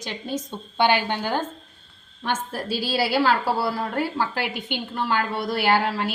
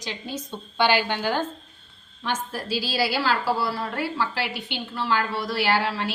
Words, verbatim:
chutney super ಆಗಿ ಬಂದದ ಮಸ್ತ್ ದಿಢೀರಾಗೆ ಮಾಡ್ಕೋಬಹುದು ನೋಡ್ರಿ ಮಕ್ಕಳ ಟಿಫಿನ್ಗೂ ಮಾಡಬಹುದು ಯಾರ ಮನೆ